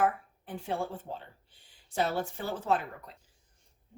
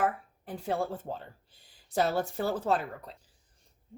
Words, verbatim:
and fill it with water. So let's fill it with water real quick.